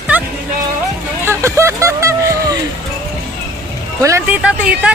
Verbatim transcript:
Walang tita-tita.